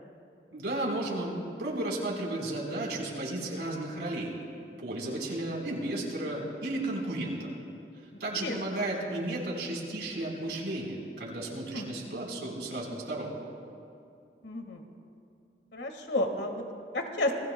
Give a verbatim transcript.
Да, можем. Пробуй рассматривать задачу с позиции разных ролей – пользователя, инвестора или конкурента. Также Интересно. помогает и метод шести шляп мышления, когда смотришь на ситуацию с разных сторон. Мгм. Хорошо. А вот как часто